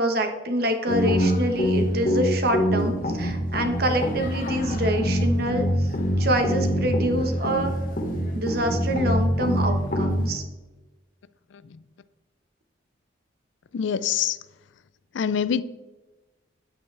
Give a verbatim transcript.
was acting like a rationally, it is a short term, and collectively these rational choices produce a disaster long term outcomes. Yes. And maybe